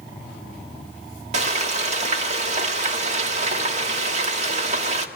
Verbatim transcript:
(no speech)